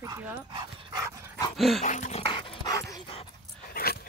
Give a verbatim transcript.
Pick you up.